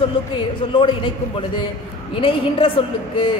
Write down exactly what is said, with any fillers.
சொல்லுக்கு சொல்லோடு இணைக்கும் பொழுது இணைகின்ற சொல்லுக்கு